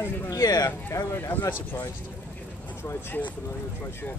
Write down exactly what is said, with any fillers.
Yeah, I would, I'm not surprised. I tried surfing, I tried surfing.